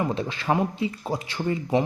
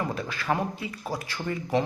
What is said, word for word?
দেখো সামুদ্রিক কচ্ছপের গম